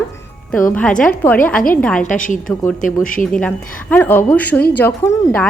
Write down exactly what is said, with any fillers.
তো ভাজার পরে আগে ডালটা সিদ্ধ করতে বসিয়ে দিলাম। আর অবশ্যই যখন ডাল